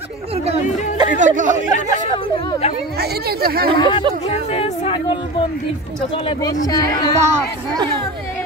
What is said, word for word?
ছাগল বন্দি চলে